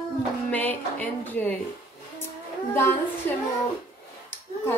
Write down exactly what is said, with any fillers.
May and J. Danas ćemo